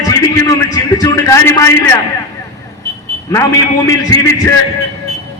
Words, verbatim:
ജീവിക്കുന്നു എന്ന് ചിന്തിച്ചുകൊണ്ട് കാര്യമായില്ല. നാം ഈ ഭൂമിയിൽ ജീവിച്ച്